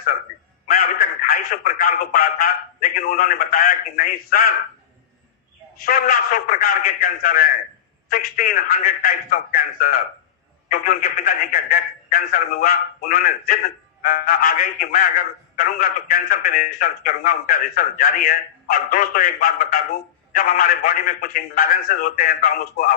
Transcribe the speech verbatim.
Sir जी, मैं अभी तक ढाई सौ प्रकार को पढ़ा था, लेकिन उन्होंने बताया कि नहीं सर, सोलह सौ प्रकार के कैंसर हैं, सोलह सौ टाइप्स ऑफ कैंसर। क्योंकि उनके पिताजी का डेथ कैंसर में हुआ, उन्होंने जिद आ गई कि मैं अगर करूंगा तो कैंसर पे रिसर्च करूंगा। उनका रिसर्च जारी है। और दोस्तों एक बात बता दूं, जब हमारे बॉडी में कुछ इम्बैलेंसेस होते हैं तो हम उसको